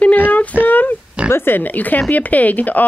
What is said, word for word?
Have some? Listen, you can't be a pig.